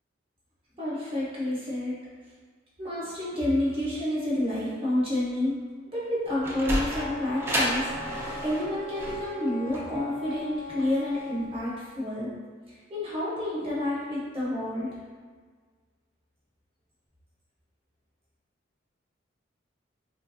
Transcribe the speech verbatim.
Perfectly said. Mastering communication is a lifelong journey, but with awareness and practice, anyone can become more confident, clear, and impactful in how they interact with the world.